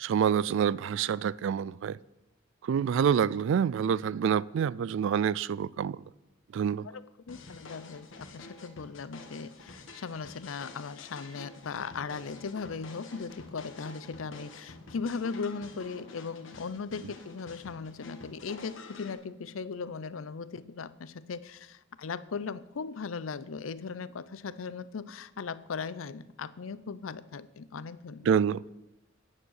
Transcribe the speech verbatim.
সমালোচনার ভাষাটা কেমন হয়। খুবই ভালো লাগলো, হ্যাঁ? ভালো থাকবেন আপনি। আপনার জন্য অনেক শুভকামনা। আমারও ধন্যবাদ। খুবই ভালো লাগলো আপনার সাথে বললাম যে সমালোচনা আমার সামনে বা আড়ালে যেভাবেই হোক যদি করে তাহলে সেটা আমি কিভাবে গ্রহণ করি এবং অন্যদেরকে কিভাবে সমালোচনা করি। এই যে খুঁটিনাটি বিষয়গুলো মনের অনুভূতিগুলো আপনার সাথে আলাপ করলাম খুব ভালো লাগলো। এই ধরনের কথা সাধারণত আলাপ করাই হয় না। আপনিও খুব ভালো থাকবেন। অনেক ধন্যবাদ। ধন্যবাদ।